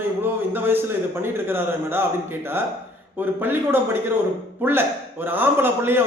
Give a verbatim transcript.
இவ்வளோ இந்த வயசுல இது பண்ணிட்டு இருக்கிறாரு மேடா அப்படின்னு கேட்டா, ஒரு பள்ளிக்கூடம் படிக்கிற ஒரு புள்ள, ஒரு ஆம்பளை பிள்ளைய